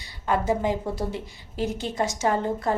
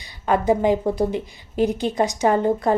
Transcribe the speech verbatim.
అర్థమైపోతుంది. వీరికి కష్టాలు కల